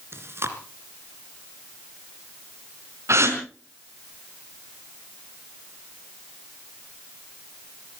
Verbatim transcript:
(no speech)